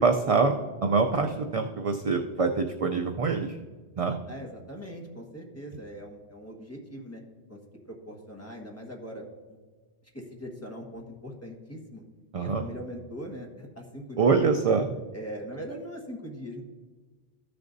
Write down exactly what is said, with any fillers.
passar a maior parte do tempo que você vai ter disponível com eles, né. É, exatamente, com certeza, é um é um objetivo, né, conseguir proporcionar, ainda mais agora, esqueci de adicionar um ponto importantíssimo, minha Aham. família aumentou, né, há cinco dias, Olha só. eh, na verdade não há cinco dias.